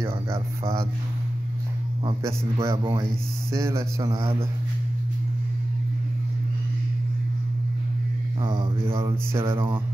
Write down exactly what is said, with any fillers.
Ó, garfado, uma peça de goiabão aí selecionada. Ó, virola de celeron, ó.